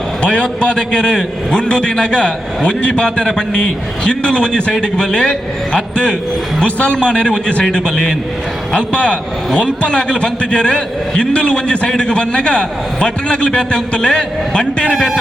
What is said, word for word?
ಭಯೋತ್ಪಾದಕರು ಗುಂಡು ದಿನಗ ಒಂಜಿ ಪಾತೆರ ಪಣ್ಣಿ ಹಿಂದುಲು ಒಂಜಿ ಸೈಡ್ಗೆ ಬಲೆ ಅತ್ತು ಮುಸಲ್ಮಾನರು ಒಂಜಿ ಸೈಡ್ ಬಲೇನ್ ಅಲ್ಪ ಒಲ್ಪಲಾಗಲು ಪಂತಜರು ಹಿಂದುಲು ಒಂಜಿ ಸೈಡ್ಗೆ ಬಂದಾಗ ಬಟ್ರನಗಲು ಬೇತೆ ಉಂತಲೆ ಬಂಟೇರು ಬೇತೆ